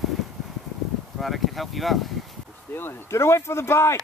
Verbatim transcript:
Glad I could help you out. We're stealing it. Get away from the bike!